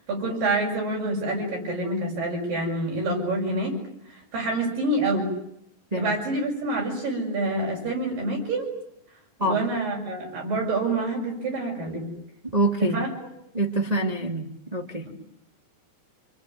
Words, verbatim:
فكنت عايزة برضه أسألك أكلمك أسألك يعني إيه الأخبار هناك، فحمستيني قوي. تمام. ابعتيلي بس معلش ال- أسامي الأماكن، اه وأنا برضه أول ما أهجس كده هكلمك. اوكي، اتفقنا؟ اتفقنا يا ايمي. اوكي.